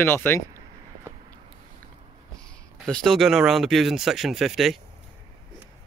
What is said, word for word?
Nothing. They're still going around abusing section fifty.